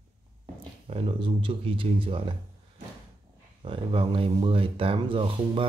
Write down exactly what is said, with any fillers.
Đấy, nội dung trước khi chỉnh sửa này. Đấy, vào ngày mười tám giờ không ba